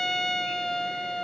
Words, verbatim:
(no speech)